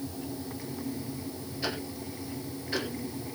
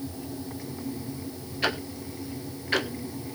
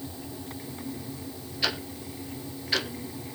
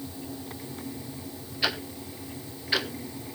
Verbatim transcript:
(no speech)